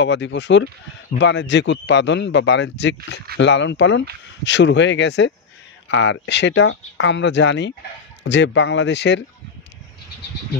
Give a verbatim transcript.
গবাদি পশুর বাণিজ্যিক উৎপাদন বা বাণিজ্যিক লালন পালন শুরু হয়ে গেছে। আর সেটা আমরা জানি যে বাংলাদেশের